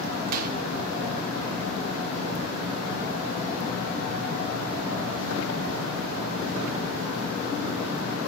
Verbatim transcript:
(no speech)